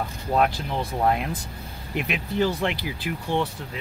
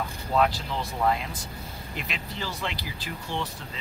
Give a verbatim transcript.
watching those lions. If it feels like you're too close to this